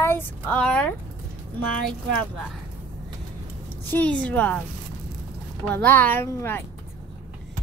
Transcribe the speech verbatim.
guys are my grandma. She's wrong, but I'm right.